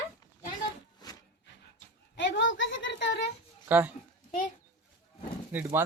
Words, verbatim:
ए भाऊ कसं करताव रे काय हे नीट